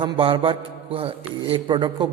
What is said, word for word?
हम बार बार एक प्रोडक्ट को